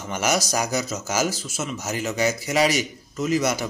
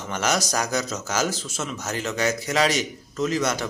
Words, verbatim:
धमला, सागर ढकाल, सुसन भारी लगायत खेलाडी टोलीबाट